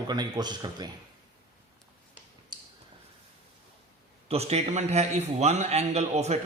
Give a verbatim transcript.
करने की कोशिश करते हैं। तो स्टेटमेंट है, if one angle of A